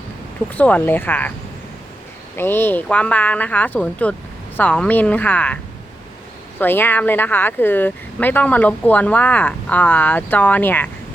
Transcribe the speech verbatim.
ทุกส่วนเลยค่ะนี่ความบางนะคะ ศูนย์จุดสอง มิลค่ะสวยงามเลยนะคะคือไม่ต้องมารบกวนว่าอ่าจอเนี่ย